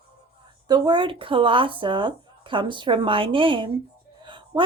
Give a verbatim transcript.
The word Kalasa comes from my name. Why